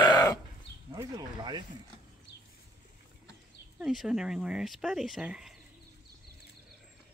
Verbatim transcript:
No, he's a little guy, isn't he? He's wondering where his buddies are.